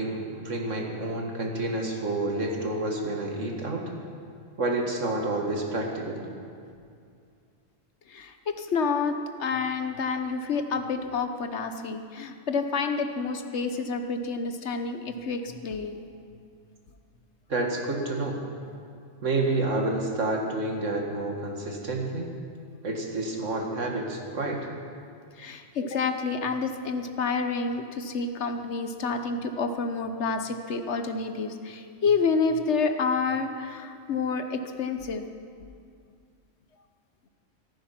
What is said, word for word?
bring my own containers for leftovers when I eat out, while it's not always practical. It's not, and then you feel a bit awkward asking. But I find that most places are pretty understanding if you explain. That's good to know. Maybe I will start doing that more consistently. It's the small habits, right? Exactly, and it's inspiring to see companies starting to offer more plastic free alternatives, even if they are more expensive.